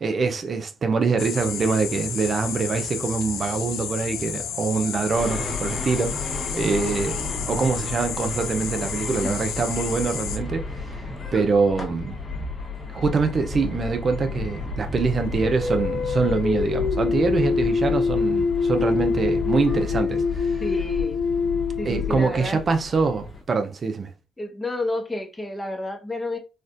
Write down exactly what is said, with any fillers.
e- es, es- te morís de risa con temas de que le da hambre, va y se come un vagabundo por ahí, que, o un ladrón o cosas por el estilo. Eh, o cómo se llaman constantemente en la película, la verdad que está muy bueno realmente. Pero mm, justamente sí, me doy cuenta que las pelis de antihéroes son, son lo mío, digamos. Antihéroes y antivillanos son, son realmente muy interesantes. Sí, sí, sí, Eh, sí, la como que ya verdad. pasó. Perdón, sí, decime. Eh, No, no, que, que la verdad, ver un